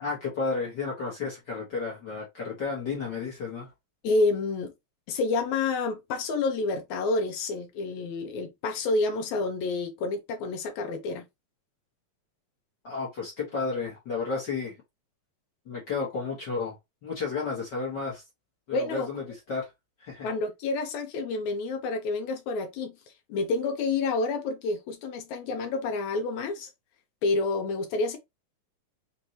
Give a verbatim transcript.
Ah, qué padre. Yo no conocía esa carretera. La carretera andina, me dices, ¿no? Em, Se llama Paso Los Libertadores, el, el- el paso, digamos, a donde conecta con esa carretera. Ah, pues qué padre. La verdad sí, me quedo con mucho, muchas ganas de saber más de lugares Bueno, donde visitar. cuando quieras, Ángel, bienvenido para que vengas por aquí. Me tengo que ir ahora porque justo me están llamando para algo más, pero me gustaría